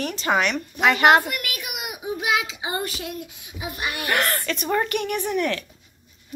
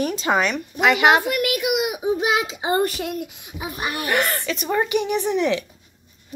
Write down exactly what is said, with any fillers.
Meantime, but I have... What if we make a little black ocean of ice? It's working, isn't it?